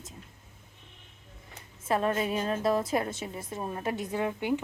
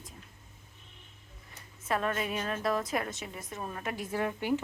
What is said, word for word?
সালোয়ার এরিয়ানার দেওয়া আছে, আর হচ্ছে ড্রেসের ওড়নাটা ডিজিটাল প্রিন্ট।